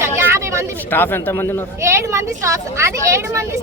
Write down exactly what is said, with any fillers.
యాభై మంది స్టాఫ్ ఎంత మంది ఉన్నారు? ఏడు మంది స్టాఫ్. అది ఏడు మంది